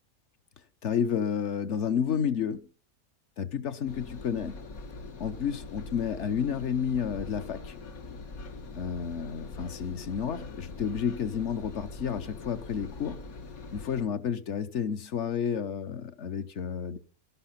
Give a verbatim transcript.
Tu arrives, heu, dans un nouveau milieu, tu as plus personne que tu connais. En plus, on te met à une heure et demie, heu, de la fac. Heu, enfin, c'est c'est une horreur. J'étais obligé quasiment de repartir à chaque fois après les cours. Une fois, je me rappelle, j'étais resté à une soirée, heu, avec, heu